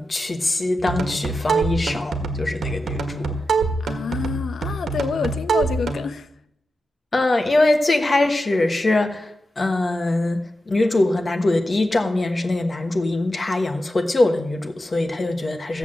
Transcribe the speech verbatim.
娶妻当娶方一勺，就是那个女主啊啊，对，我有听过这个梗。嗯，因为最开始是嗯，女主和男主的第一照面是那个男主阴差阳错救了女主，所以他就觉得他是